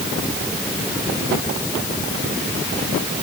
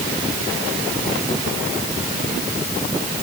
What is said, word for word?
(no speech)